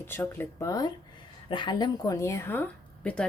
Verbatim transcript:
شوكليت بار. رح اعلمكم اياها بطريقة